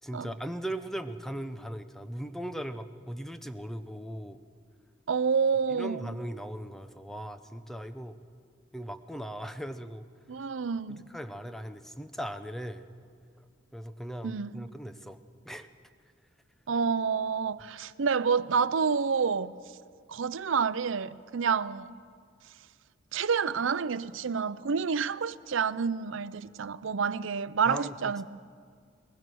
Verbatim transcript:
진짜 안절부절 못하는 반응 있잖아. 눈동자를 막 어디 둘지 모르고 이런 어, 반응이 나오는 거여서 와 진짜 이거 이거 맞구나 해가지고 음, 솔직하게 말해라 했는데 진짜 아니래. 그래서 그냥 그냥 음. 끝냈어. 어, 근데 뭐, 나도 거짓말을 그냥 최대한 안 하는 게 좋지만 본인이 하고 싶지 않은 말들 있잖아. 뭐, 만약에 말하고 아 싶지 그치. 않은